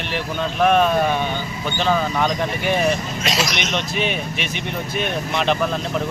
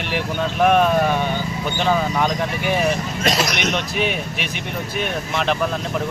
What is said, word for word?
లేకున్నట్లా పొద్దున నాలుగు గంటలకే కుక్లీన్లు వచ్చి జేసీబీలు వచ్చి మా డబ్బాలన్నీ పడుకో